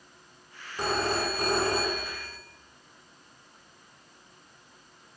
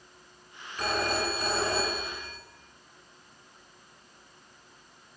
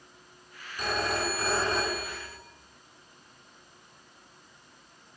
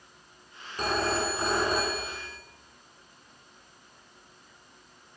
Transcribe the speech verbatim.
(no speech)